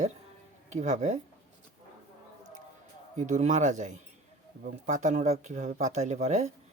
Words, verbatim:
কিভাবে ইঁদুর মারা যায় এবং পাতানোটা কিভাবে পাতাইলে পারে